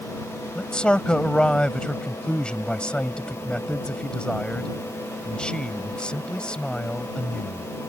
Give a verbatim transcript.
Let Sarka arrive at her conclusion by scientific methods if he desired, and she would simply smile anew.